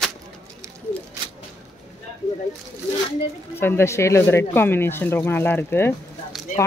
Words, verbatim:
இப்போ இந்த ஷேடில் இது ரெட் காம்பினேஷன் ரொம்ப நல்லா இருக்குது.